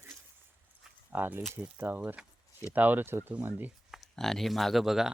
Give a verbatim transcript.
आलो शेतावर शेतावरच होतो म्हणजे. आणि हे मागं बघा